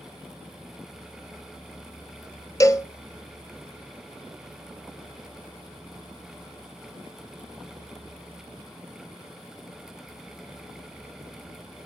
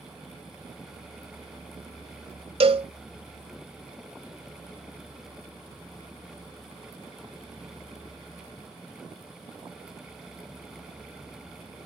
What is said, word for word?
(no speech)